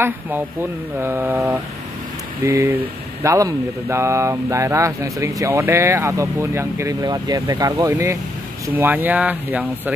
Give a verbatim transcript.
maupun uh, di dalam gitu, dalam daerah yang sering C O D ataupun yang kirim lewat J N T Kargo, ini semuanya yang sering